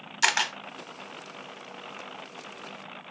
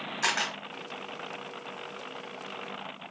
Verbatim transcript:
(no speech)